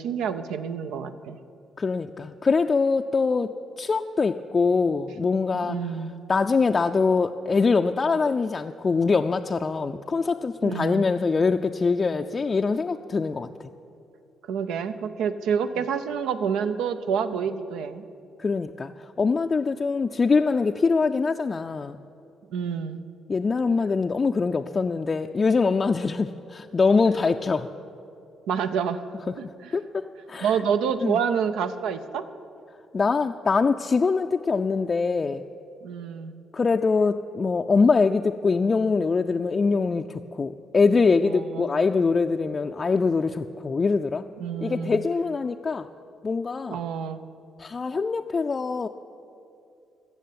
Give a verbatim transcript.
신기하고 재밌는 것 같아. 그러니까 그래도 또 추억도 있고 뭔가 음. 나중에 나도 애들 너무 따라다니지 않고 우리 엄마처럼 콘서트 좀 다니면서 여유롭게 즐겨야지 이런 생각도 드는 것 같아. 그러게 그렇게 즐겁게 사시는 거 보면 또 좋아 보이기도 해. 그러니까 엄마들도 좀 즐길 만한 게 필요하긴 하잖아. 음. 옛날 엄마들은 너무 그런 게 없었는데 요즘 엄마들은 너무 밝혀. 맞아. 너, 너도 좋아하는 가수가 있어? 나, 나는 지금은 특히 없는데 음. 그래도 뭐 엄마 얘기 듣고 임영웅 노래 들으면 임영웅이 좋고 애들 얘기 듣고 어. 아이브 노래 들으면 아이브 노래 좋고 이러더라. 음. 이게 대중문화니까 뭔가 어. 다 협력해서